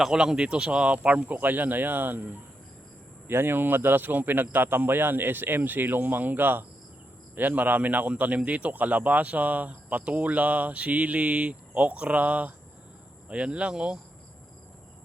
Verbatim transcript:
Bisita ko lang dito sa farm ko kailan. Ayan. Yan yung madalas kong pinagtatambayan. S M, silong mangga. Ayan, marami na akong tanim dito. Kalabasa, patula, sili, okra. Ayan lang oh.